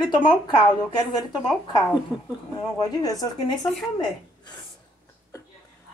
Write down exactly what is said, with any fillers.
ele tomar um caldo, eu quero ver ele tomar um caldo. Eu não gosto de ver, só que nem São Tomé.